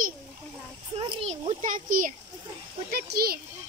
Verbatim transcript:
Смотри, вот такие, вот такие.